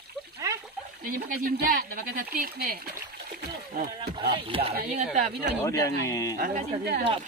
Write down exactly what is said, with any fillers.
Dia pakai cincak, dah pakai statik be. Oh, tidak. Dia kata bila cincak. Pakai cincak.